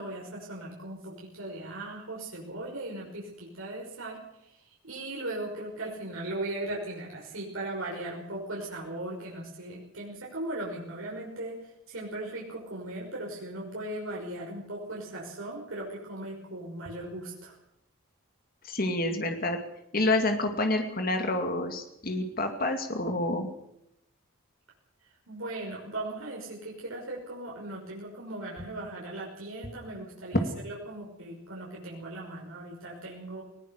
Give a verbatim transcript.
Voy a sazonar con un poquito de ajo, cebolla y una pizquita de sal. Y luego creo que al final lo voy a gratinar así para variar un poco el sabor, que no esté, que no sea como lo mismo. Obviamente siempre es rico comer, pero si uno puede variar un poco el sazón, creo que come con mayor gusto. Sí, es verdad. ¿Y lo vas a acompañar con arroz y papas o...? Bueno, vamos a decir que quiero hacer como, no tengo como ganas de bajar a la tienda, me gustaría hacerlo como que con lo que tengo a la mano. Ahorita tengo